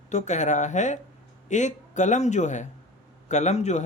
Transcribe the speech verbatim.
तो कह रहा है एक कलम जो है कलम जो है